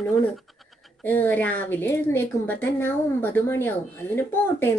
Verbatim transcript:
രാവിലെ എഴുന്നേൽക്കുമ്പോൾ തന്നെ ഒമ്പത് മണിയാവും. അതിന് പോട്ടെ